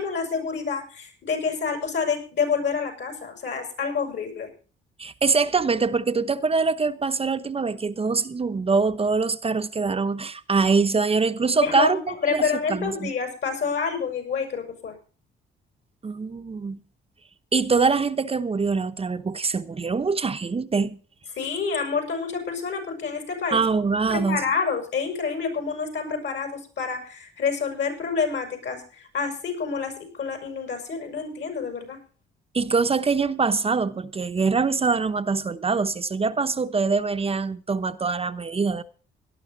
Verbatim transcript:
la seguridad de que sal, o sea, de, de volver a la casa. O sea, es algo horrible. Exactamente, porque tú te acuerdas de lo que pasó la última vez, que todo se inundó, todos los carros quedaron ahí, se dañaron, incluso En carros los- pero, de pero su en estos casa. días pasó algo en Higüey, creo que fue. Oh. Y toda la gente que murió la otra vez, porque se murieron mucha gente, Sí, han muerto muchas personas porque en este país no están ahogados. preparados. Es increíble cómo no están preparados para resolver problemáticas así como las con las inundaciones. No entiendo de verdad. Y cosas que ya han pasado, porque guerra avisada no mata soldados. Si eso ya pasó, ustedes deberían tomar todas las medidas.